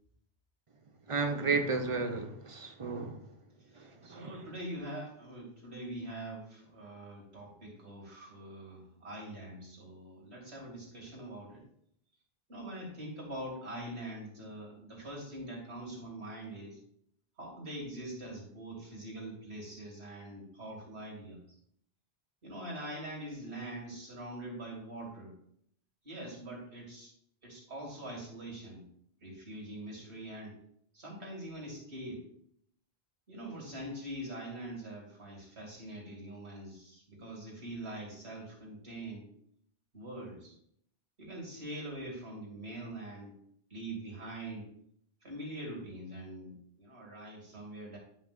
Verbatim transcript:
I'm great as well. So, So today you have uh, today we have a topic of uh, islands. So let's have a discussion about it. You know, when I think about islands, the the first thing that comes to my mind is how they exist as both physical places and powerful ideas. You know, an island is land surrounded by water. Yes, but it's it's also isolation, refugee, mystery, and sometimes even escape. You know, for centuries, islands have fi- fascinated humans because they feel like self contained worlds. You can sail away from the mainland, leave behind familiar routines, and, you know, arrive somewhere